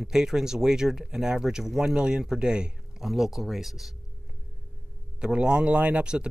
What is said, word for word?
Patrons wagered an average of one million dollars per day on local races. There were long lineups at the